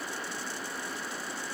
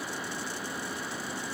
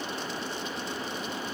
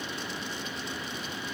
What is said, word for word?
(no speech)